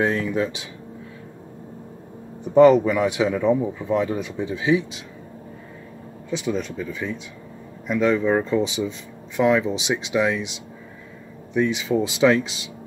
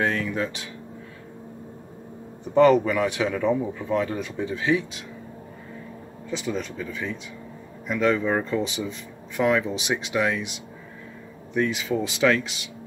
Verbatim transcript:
being that the bulb, when I turn it on, will provide a little bit of heat, just a little bit of heat, and over a course of five or six days these four stakes